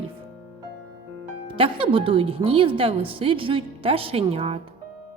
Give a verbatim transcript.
Птахи будують гнізда, висиджують пташенят.